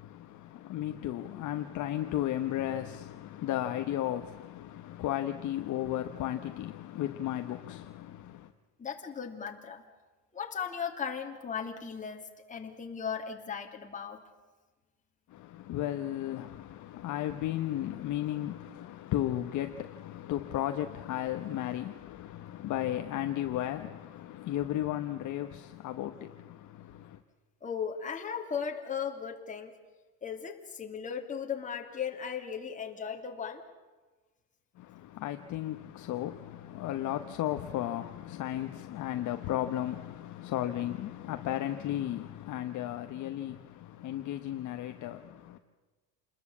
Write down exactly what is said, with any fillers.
Me too. I'm trying to embrace the idea of quality over quantity with my books. That's a good mantra. What's on your current quality list? Anything you're excited about? Well, I've been meaning to get to Project Hail Mary by Andy Weir. Everyone raves about it. Oh, I have heard a good thing. Is it similar to The Martian? I really enjoyed the one. I think so. Uh, lots of uh, science and uh, problem solving, apparently, and a really engaging narrator.